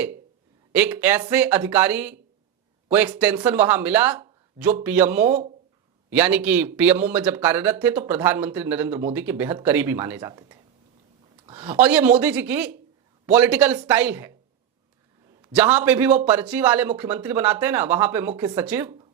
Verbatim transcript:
एक ऐसे अधिकारी को एक्सटेंशन वहां मिला जो पीएमओ यानी कि पीएमओ में जब कार्यरत थे तो प्रधानमंत्री नरेंद्र मोदी के बेहद करीबी माने जाते थे। और ये मोदी जी की पॉलिटिकल स्टाइल है, जहां पे भी वो पर्ची वाले मुख्यमंत्री बनाते हैं ना, वहां पे मुख्य सचिव